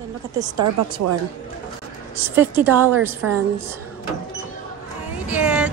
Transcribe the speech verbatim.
Look at this Starbucks one. It's fifty dollars, friends.